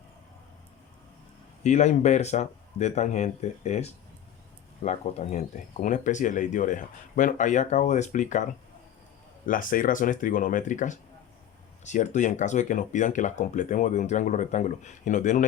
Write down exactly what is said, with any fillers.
Y la inversa de tangente es la cotangente, como una especie de ley de oreja. Bueno, ahí acabo de explicar las seis razones trigonométricas, ¿cierto? Y en caso de que nos pidan que las completemos de un triángulo rectángulo y nos den una